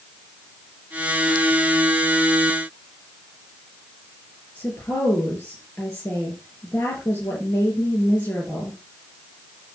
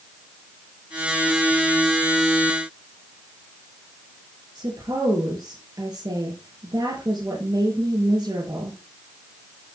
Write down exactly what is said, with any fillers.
Suppose, I say, that was what made me miserable.